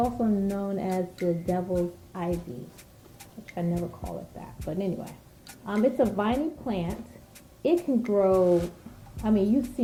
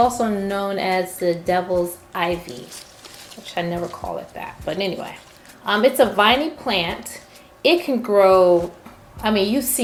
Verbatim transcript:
Also known as the Devil's Ivy, which I never call it that. But anyway, um, it's a viney plant. It can grow, I mean, you see